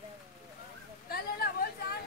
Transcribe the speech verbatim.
Dale la bolsa.